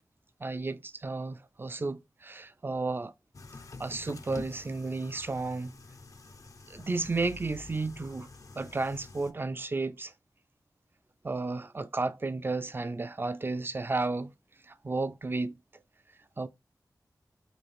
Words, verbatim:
Uh, yet uh, also uh, are surprisingly strong. This make easy to uh, transport and shapes. Uh, uh, carpenters and artists have worked with uh,